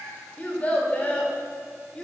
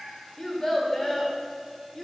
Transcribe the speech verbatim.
You go, girl. You